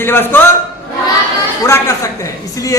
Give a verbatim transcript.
Syllabus को पूरा कर सकते हैं। इसलिए